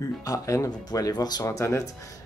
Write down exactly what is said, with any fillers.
U A N, vous pouvez aller voir sur internet